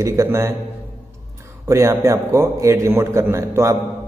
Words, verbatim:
करना है और यहाँ पे आपको ऐड रिमोट करना है। तो आप